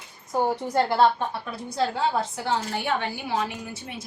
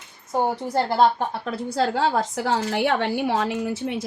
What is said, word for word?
So చూసారు కదా, అక్క అక్కడ చూసారుగా వరుసగా ఉన్నాయి. అవన్నీ మార్నింగ్ నుంచి మేము